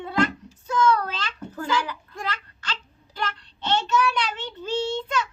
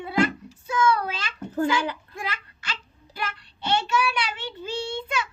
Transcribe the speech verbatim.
पंधरा सोळा सतरा अठरा एकोणावीस वीस